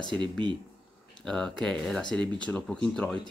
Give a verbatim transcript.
serie B, eh, che è la serie B, c'è lo pochi introiti,